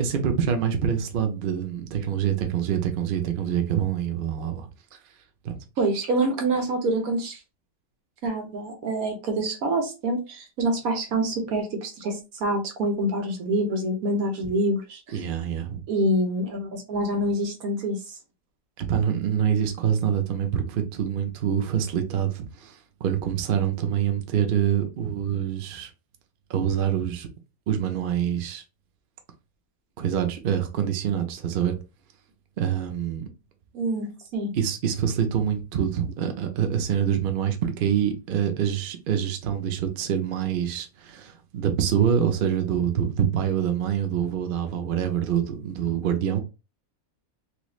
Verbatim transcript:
é sempre a puxar mais para esse lado de tecnologia, tecnologia, tecnologia, tecnologia, que é bom e blá blá blá. Pronto. Pois, eu lembro que nessa altura, quando chegava a época da escola, a setembro, os nossos pais ficavam super tipo, estressados com ir comprar os livros, encomendar os livros. Yeah, yeah. E se calhar já não existe tanto isso. Epá, não, não existe quase nada também, porque foi tudo muito facilitado quando começaram também a meter uh, os... a usar os, os manuais coisados, uh, recondicionados, estás a ver? Um, hum, sim. Isso, isso facilitou muito tudo, a, a, a cena dos manuais, porque aí a, a, a gestão deixou de ser mais da pessoa, ou seja, do, do, do pai ou da mãe, ou do avô, da avó, whatever, do, do, do guardião,